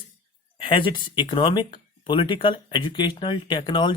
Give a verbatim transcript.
has its economic, political, educational, technology